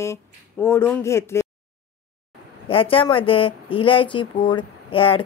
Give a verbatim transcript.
ओढून घेतले. याच्यामध्ये इलायची पूड ॲड